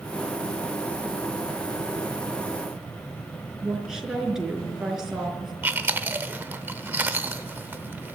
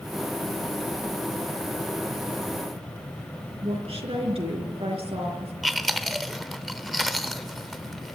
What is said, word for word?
What should I do if I solve